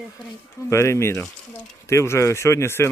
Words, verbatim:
Переміряв. Да. Ти вже сьогодні син